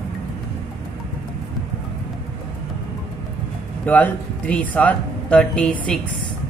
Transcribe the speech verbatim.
twelve threes are thirty-six.